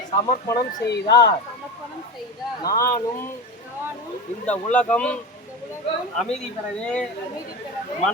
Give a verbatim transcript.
சமர்ப்பணம் செய்தார். நானும் இந்த உலகம் அமைதி பெறவே